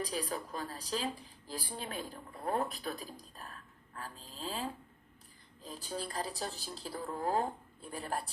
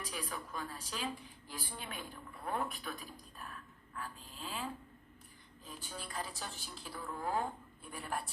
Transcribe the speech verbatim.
죄에서 구원하신 예수님의 이름으로 기도드립니다. 아멘. 예, 주님 가르쳐 주신 기도로 예배를 마치